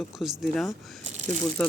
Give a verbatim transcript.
dokuz lira ve burada